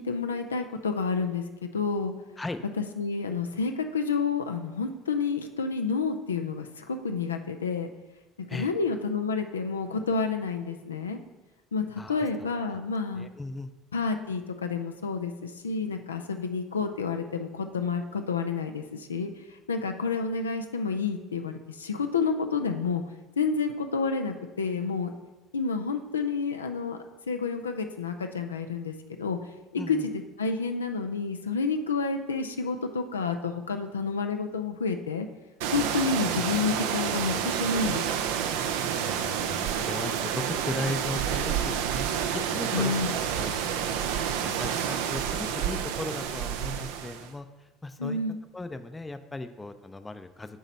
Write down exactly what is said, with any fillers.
てもらいたいことがあるんですけど、はい。私、あの、性格上、あの、ほんとに人にノーっていうのがすごく苦手で、なんかええ。何を頼まれても断れないんですね。ま、ああ、例えば、そうなんですね。まあ、うんうん。パーティーとかでもそうですし、なんか遊びに行こうって言われてもことま断れないですし、なんかこれお願いしてもいいって言われて、仕事のことでも全然断れなくて、もう今ほんとにあの、生後よんかげつの赤ちゃんがいるんですけど、うんうん。育児で大変なのに、それに加えて仕事とか、あと他の頼まれごとも増えて、ほんとに今自分の時間が全くないんです。ああ、それはすごく辛い状態ですよね。いつもそうですね、はい。こういった形でこう優しさってすごくいいところだとは思うんですけれども、ま、うーそういったとこん。ろでもね、やっぱりこう頼まれる数